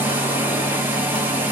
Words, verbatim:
(no speech)